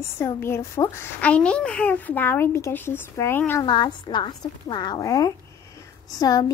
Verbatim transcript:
So beautiful. I named her Flower because she's wearing a lots, lots of flower. So